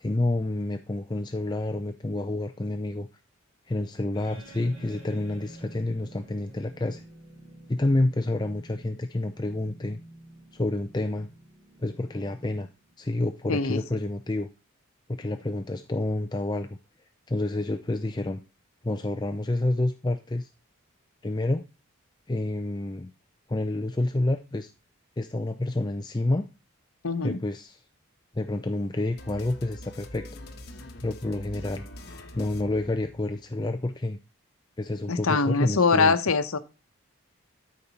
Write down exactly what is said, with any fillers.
Si no, me pongo con el celular o me pongo a jugar con mi amigo en el celular, ¿sí? Y se terminan distrayendo y no están pendientes de la clase. Y también pues habrá mucha gente que no pregunte sobre un tema, pues porque le da pena, ¿sí? O por X Sí, o por sí. Y motivo, porque la pregunta es tonta o algo. Entonces ellos pues dijeron, nos ahorramos esas dos partes. Primero, em, con el uso del celular, pues está una persona encima, que Ujú. pues de pronto en un break o algo, pues está perfecto. Pero por lo general no, no lo dejaría coger el celular porque pues es un Están profesor y en un sus horas y estudiante. eso.